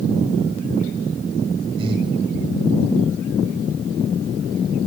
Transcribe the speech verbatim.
(no speech)